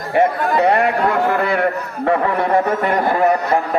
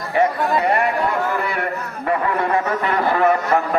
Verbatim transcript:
এক এক বছরের বহুল ইবাদতের সওয়াব বান্দা